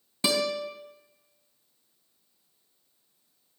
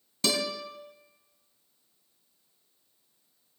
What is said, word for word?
(no speech)